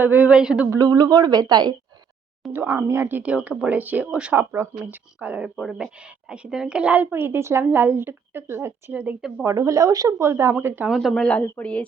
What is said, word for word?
ভেবে ভাই শুধু ব্লু ব্লু পরবে তাই, কিন্তু আমি আর দিদি ওকে বলেছি ও সব রকমের কালার পরবে, তাই সেদিন ওকে লাল পরিয়ে দিয়েছিলাম। লাল টুকটুক লাগছিল দেখতে, বড় হলে অবশ্য বলবে আমাকে কেন তোমরা লাল পরিয়েছো।